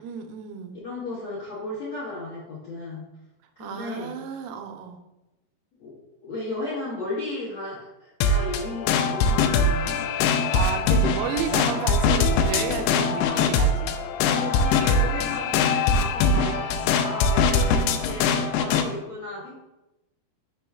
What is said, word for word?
응, 응. 이런 곳을 가볼 생각을 안 했거든. 근데 아, 어, 어. 왜 여행은 멀리 가야 여행인 것처럼 생각하잖아. 아, 그지. 멀리서만 갈수록 여행을 가는 느낌이 나지. 어, 근데 여기는 가서 가니까, 아, 내가 이렇게 가고 있구나.